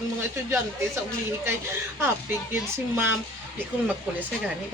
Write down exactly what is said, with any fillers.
mga estudyante sa ulihi kay happy kids si ma'am. Di kung magpulis ka gani.